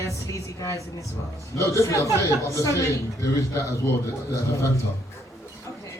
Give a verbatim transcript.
There's sleazy guys in this world. No, definitely. I'm saying, I'm just saying there is that as well. That, that's a factor. Okay.